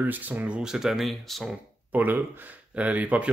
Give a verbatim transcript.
qui sont nouveaux cette année sont pas là. Euh, les Popular